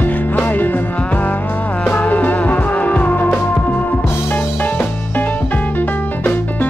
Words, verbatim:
higher than high.